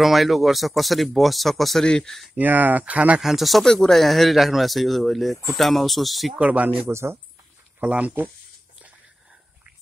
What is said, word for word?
रमाइलो गर्छ, कसरी बस्छ, कसरी यहाँ खाना खान्छ, सबै कुरा यहाँ हेरिराख्नु भएको छ। यो अहिले खुट्टामा उसको सिक्कड बानिएको छ फलामको।